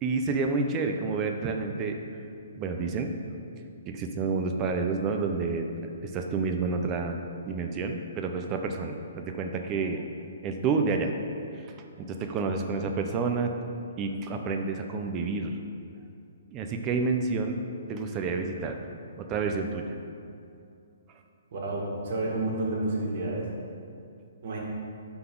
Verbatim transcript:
Y sería muy chévere como ver realmente, bueno, dicen que existen mundos paralelos, ¿no? Donde estás tú mismo en otra dimensión, pero pues otra persona. Date cuenta que el tú de allá. Entonces te conoces con esa persona y aprendes a convivir. Y así, ¿qué dimensión te gustaría visitar? Otra versión tuya. Wow, se abre un montón de posibilidades. Bueno.